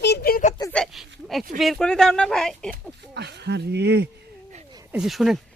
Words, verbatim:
পিট করতেছে, একটু বের করে দাও না ভাই। আরে এই যে শুনেন,